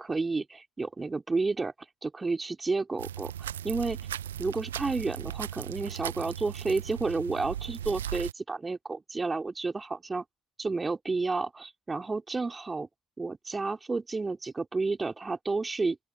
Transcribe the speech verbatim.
可以有那个 breeder，就可以去接狗狗。因为如果是太远的话，可能那个小狗要坐飞机，或者我要去坐飞机把那个狗接来，我觉得好像就没有必要。然后正好我家附近的几个 breeder，它都是